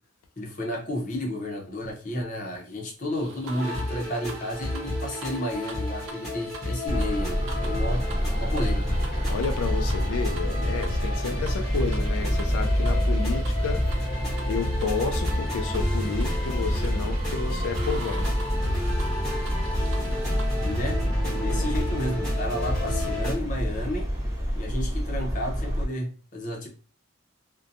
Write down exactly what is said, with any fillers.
Ele foi na Covid, governador aqui, né? A gente, todo, todo mundo aqui trancado em casa e passeando em Miami lá, porque tem esse meme, foi uma, uma polêmica. Olha pra você ver, é, tem sempre essa coisa, né? Você sabe que na política eu posso porque sou político e você não porque você é povão. Né? Desse jeito mesmo, o cara lá passeando em Miami e a gente aqui trancado sem poder fazer atividade.